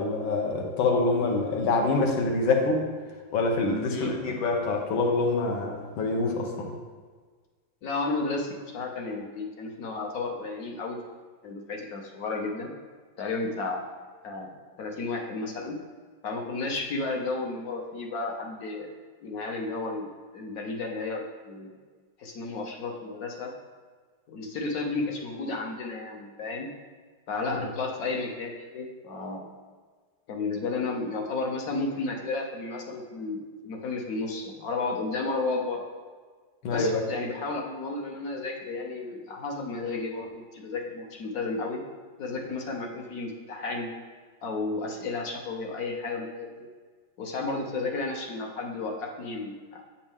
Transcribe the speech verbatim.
الطلبه اللي هم اللاعبين بس اللي بيذاكروا، ولا في الديسك الاخير بقى بتاع الطلاب اللي هم ما بيجوش اصلا؟ لا انا مدرستي بصراحه كان دي كانت نعتبر قليلين قوي، دفعتي كانت صغيره جدا تقريبا بتاع ثلاثين واحد مثلا، فما كناش في بقى الجو اللي هو فيه بقى حد يعني اللي هو البريده اللي هي تحس ان هم اشرار في المدرسه، والاستيريوتايب دي ما كانتش موجوده عندنا يعني فاهم. فلا انا طلعت في اي مكان كده، كان بالنسبه لي انا يعتبر مثلا ممكن نعتبرها في مثلا في المكان اللي في النص، يعني انا بقعد قدام ولا بقعد ورا، بس أيوة. يعني بحاول اكون واضح ان انا اذاكر يعني حسب مزاجي، برضه مش بذاكر مش ملتزم قوي، بذاكر مثلا لما يكون في امتحان او اسئله شفوي او اي حاجه من الحاجات دي، وساعات برضه كنت بذاكر يعني عشان لو حد وقفني